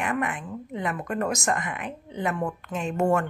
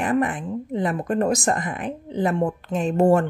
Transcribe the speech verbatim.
Ám ảnh là một cái nỗi sợ hãi, là một ngày buồn.